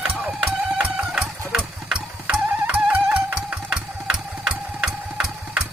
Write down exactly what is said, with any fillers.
(no speech)